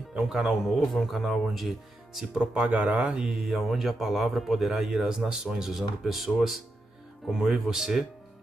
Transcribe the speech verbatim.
É um canal novo, é um canal onde se propagará e onde a palavra poderá ir às nações, usando pessoas como eu e você,